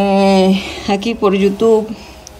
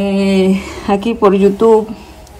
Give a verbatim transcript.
Eh, aquí por YouTube